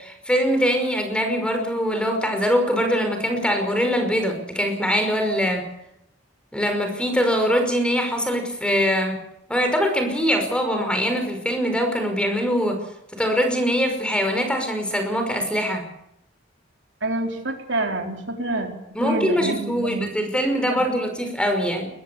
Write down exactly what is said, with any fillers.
فيلم تاني اجنبي برضو اللي هو بتاع ذا روك، برضو لما كان بتاع الغوريلا البيضاء اللي كانت معاه، اللي هو ال- لما في تظاهرات دينية حصلت في، هو يعتبر كان في عصابة معينة في الفيلم ده، وكانوا بيعملوا تظاهرات دينية في الحيوانات عشان يستخدموها كأسلحة. انا مش فاكره مش فاكره الفيلم ممكن ده ما اسمه شفتهوش، ايه. بس الفيلم ده برضو لطيف قوي يعني.